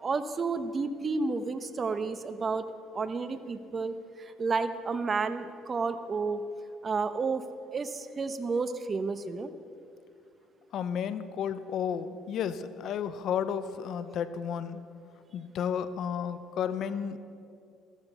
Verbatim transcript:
Also, deeply moving stories about ordinary people, like A Man Called O. Uh, o is his most famous, you know. A man called Oh, yes, I've heard of uh, that one. The uh, Carmen